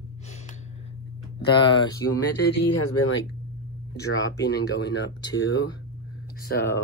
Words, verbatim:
The humidity has been like dropping and going up too, so